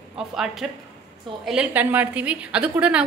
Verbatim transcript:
Of R trip. So ಎಲ್ಲೆಲ್ಲಿ plan ಮಾಡ್ತೀವಿ ಅದು ಕೂಡ ನಾವು